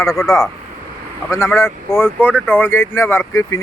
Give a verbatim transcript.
നടക്കൂട്ടോ. അപ്പം നമ്മുടെ കോഴിക്കോട് ടോൾ ഗേറ്റിൻ്റെ വർക്ക് ഫിനിഷ്